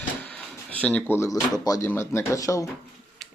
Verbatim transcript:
Ще ніколи в листопаді мед не качав.